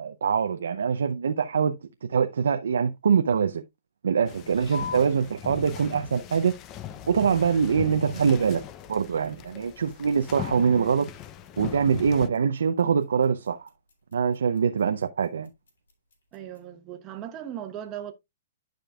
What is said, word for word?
تعارض يعني، أنا شايف إن أنت حاول تتو... تت... يعني تكون متوازن من الآخر كده. أنا شايف التوازن في الحوار ده يكون أحسن حاجة. وطبعا بقى الإيه إن أنت تخلي بالك برضه يعني يعني تشوف مين الصح ومين الغلط، وتعمل إيه وما تعملش إيه، وتاخد القرار الصح. أنا شايف دي تبقى أنسب حاجة يعني. ايوه مظبوط. عامة الموضوع دوت